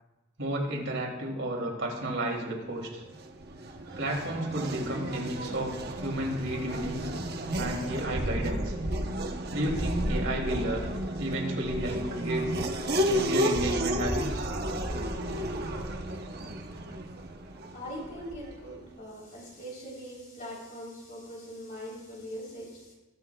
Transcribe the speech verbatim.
more interactive or personalized posts. Platforms could become a mix of human creativity and A I guidance. Do you think A I will uh, eventually help create easier engagement habits? I think it could, uh, especially if platforms focus on mindful usage